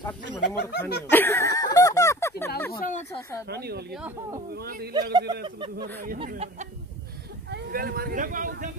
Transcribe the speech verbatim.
साच्चै भने म त खाने हो भाउसँग छ सर खाने हो उहाँ देखि लागेर यस्तो दुख